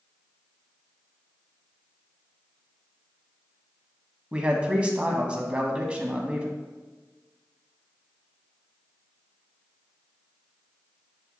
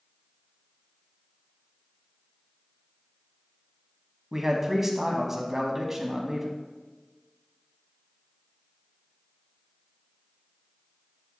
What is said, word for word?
We had three styles of valediction on leaving.